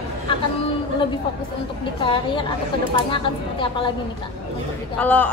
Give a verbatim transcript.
akan lebih fokus untuk di karir atau kedepannya akan seperti apa lagi nih Kak? Kalau